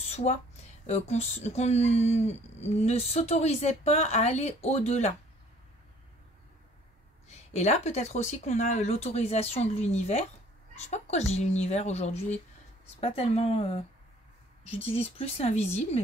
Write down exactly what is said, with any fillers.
soi, euh, qu'on qu'on ne s'autorisait pas à aller au-delà. Et là, peut-être aussi qu'on a l'autorisation de l'univers. Je sais pas pourquoi je dis l'univers aujourd'hui. C'est pas tellement... Euh, j'utilise plus l'invisible, mais